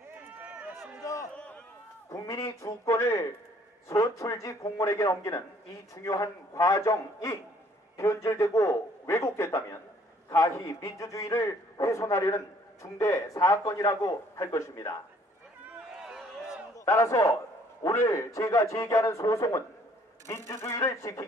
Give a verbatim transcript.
국민이 주권을 선출직 공무원에게 넘기는 이 중요한 과정이 변질되고 왜곡됐다면 가히 민주주의를 훼손하려는 중대 사건이라고 할 것입니다. 따라서 오늘 제가 제기하는 소송은 민주주의를 지키기